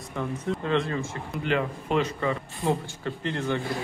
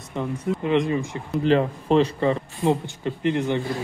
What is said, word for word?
станции разъемщик для флеш-карт, кнопочка перезагрузки.